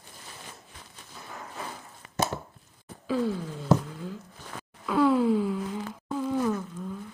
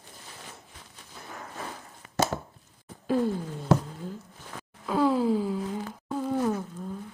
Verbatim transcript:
Mm. Mm. Mm.